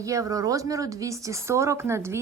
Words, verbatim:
Євро розміру двісті сорок на двісті.